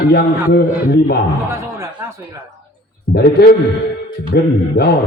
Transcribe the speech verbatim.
yang kelima dari tim Gendor.